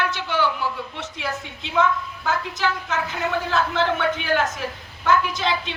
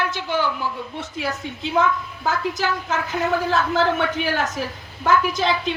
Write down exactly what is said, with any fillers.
गोष्टी असतील किंवा बाकीच्या कारखान्यामध्ये लागणारं मटेरियल असेल, बाकीच्या ऍक्टिव्हिटी